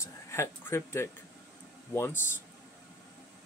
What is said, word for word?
Het cryptic once